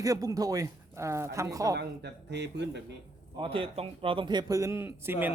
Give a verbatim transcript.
เครื่องปรุงโทยทำคอกกำลังจะเทพื้นแบบนี้อ๋อเทต้องเราต้องเทพื้นซีเมนต์